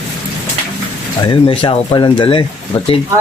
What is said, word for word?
Ayun, may sako palang dala eh. Batid.